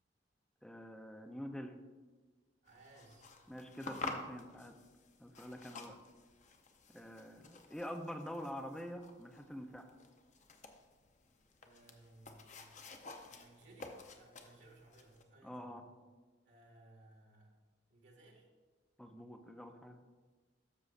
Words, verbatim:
آه نيو دلهي. ماشي كده اتنين اتنين تعادل. اسألك انا بقى. آه ايه اكبر دولة عربية من حيث المساحة؟ نيجيريا. نيجيريا مش عربية. اه الجزائر. مظبوط، اجابة صحيحة.